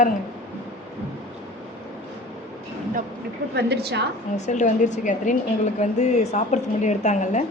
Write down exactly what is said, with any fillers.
பாருங்க ரிப்போர்ட் வந்துருச்சா? ரிசல்ட் வந்துருச்சு கேத்ரின். உங்களுக்கு வந்து சாப்பிட்றதுக்கு முன்னாடி எடுத்தாங்கல்ல,